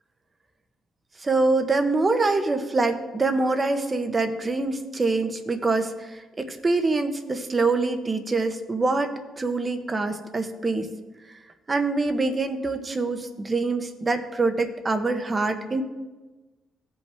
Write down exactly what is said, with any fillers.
So, the more I reflect, the more I see that dreams change because experience slowly teaches what truly casts us peace. And we begin to choose dreams that protect our heart in